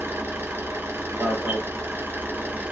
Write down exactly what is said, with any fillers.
Bye bye.